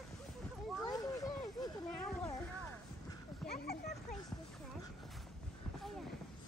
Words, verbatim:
It's an hour. That's a good place to play. Oh yeah.